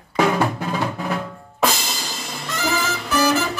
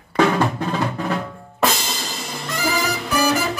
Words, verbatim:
(no speech)